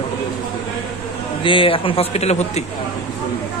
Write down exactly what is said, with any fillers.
যে এখন হসপিটালে ভর্তি।